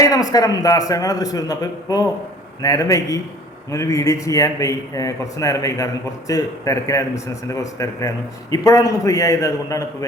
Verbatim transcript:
നമസ്കാരം, ദാസങ്ങളെ തൃശ്ശൂരിൽ നിന്ന്. അപ്പോൾ ഇപ്പോൾ നേരം വൈകി ഒരു വീഡിയോ ചെയ്യാൻ വൈ കുറച്ച് നേരം വൈകി കാരണം കുറച്ച് തിരക്കിലായിരുന്നു, ബിസിനസ്സിൻ്റെ കുറച്ച് തിരക്കിലായിരുന്നു. ഇപ്പോഴാണ് ഒന്ന് ഫ്രീ ആയത്, അതുകൊണ്ടാണ് ഇപ്പോൾ